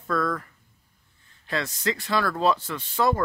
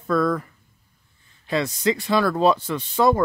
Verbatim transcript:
has six hundred watts of solar